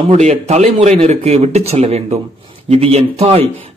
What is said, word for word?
நம்முடைய தலைமுறையினருக்கு விட்டு செல்ல வேண்டும். இது என் தாய்